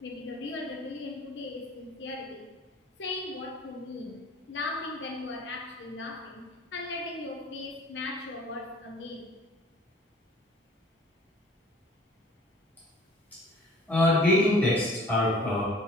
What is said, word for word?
maybe the real rebellion today is sincerity, saying what you mean, laughing when you are actually laughing, and letting your face match your words again. Uh, dating texts are uh,